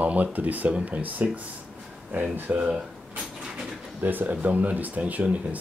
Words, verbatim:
Normal thirty-seven point six, and uh, there's an abdominal distension. You can